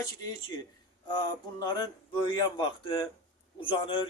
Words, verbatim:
Deyir ki, bunların böyüyən vaxtı uzanır,